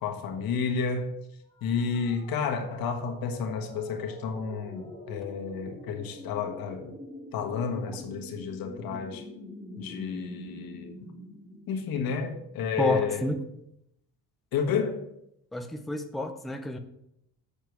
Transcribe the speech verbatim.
com a família. E, cara, tava pensando, né, sobre essa questão é, que a gente estava falando, né, sobre esses dias atrás, de, enfim, né, Esportes, né? é, eu, Eu acho que foi esportes, né? Que a gente...